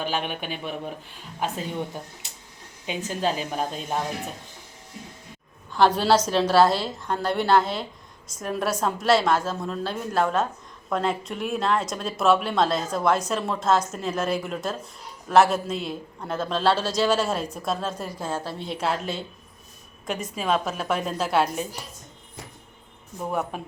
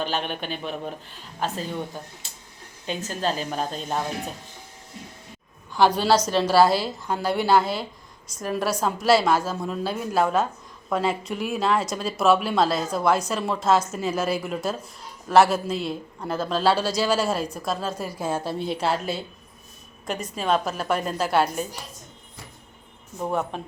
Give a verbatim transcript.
लागलं का नाही बरोबर असं हे होतं. टेन्शन झालं आहे मला आता हे लावायचं. हा जुना सिलेंडर आहे, हा नवीन आहे. सिलेंडर संपला आहे माझा म्हणून नवीन लावला, पण ॲक्च्युली ना ह्याच्यामध्ये प्रॉब्लेम आला आहे. ह्याचा वायसर मोठा असल्याने याला रेग्युलेटर लागत नाही आहे. आणि आता मला लाडूला जेवायला घालायचं करणार तरी काय. आता मी हे काढले, कधीच नाही वापरलं, पहिल्यांदा काढले. बघू आपण